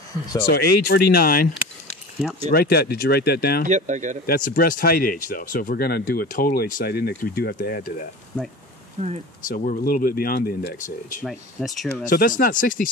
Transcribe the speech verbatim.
So, so age forty-nine. Yep. Write that. Did you write that down? Yep, I got it. That's the breast height age, though. So if we're going to do a total age site index, we do have to add to that. Right. Right. So we're a little bit beyond the index age. Right. That's true. That's so that's true. Not sixty.